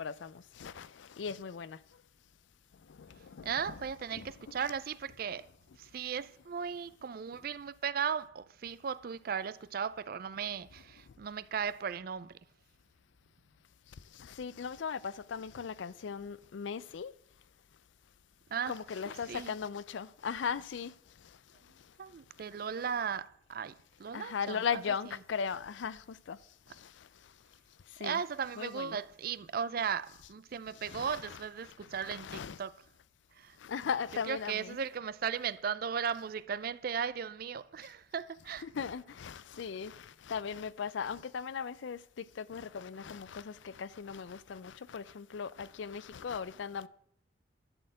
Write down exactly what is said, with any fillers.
abrazamos. Y es muy buena. Ah, voy a tener que escucharla así porque sí es muy, como un reel muy pegado. O fijo, tuve que haberla escuchado, pero no me, no me cae por el nombre. Sí, lo mismo me pasó también con la canción Messi. Ah, como que la están sí. sacando mucho. Ajá, sí. De Lola... Ay, Lola Ajá, Young, Lola Young, sí. creo. Ajá, justo. Sí, ah, eso también me gusta. Y, o sea, se me pegó después de escucharla en TikTok. Yo creo que eso es el que me está alimentando ahora musicalmente. Ay, Dios mío. Sí, también me pasa. Aunque también a veces TikTok me recomienda como cosas que casi no me gustan mucho. Por ejemplo, aquí en México ahorita andan